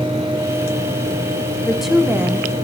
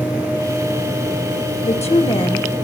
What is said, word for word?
The two men